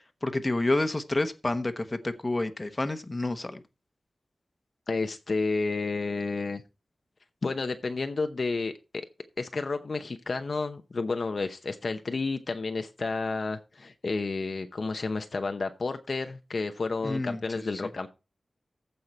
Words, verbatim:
Porque, te digo, yo de esos tres, Panda, Café Tacuba y Caifanes, no salgo. Este, bueno, dependiendo de, eh, es que rock mexicano, bueno, es- está el Tri, también está, eh, ¿cómo se llama esta banda? Porter, que fueron Mm, sí, campeones sí, del sí. rock